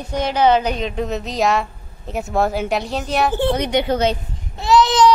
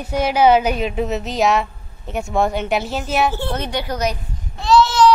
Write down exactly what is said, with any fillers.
इसे YouTube पे भी यार एक बहुत इंटेलिजेंट यार, देखो गाइस।